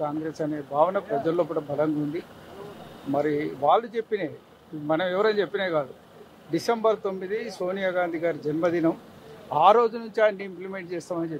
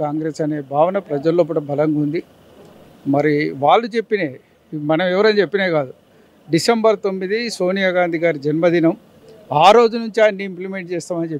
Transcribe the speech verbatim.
కాంగ్రెస్ అనే భావన ప్రజల్లో కూడా బలంగా ఉంది. మరి వాళ్ళు చెప్పినాయి, మనం ఎవరైనా చెప్పినాయి కాదు. డిసెంబర్ తొమ్మిది సోనియా గాంధీ గారి జన్మదినం, ఆ రోజు నుంచి ఆయన ఇంప్లిమెంట్ చేస్తామని చెప్పి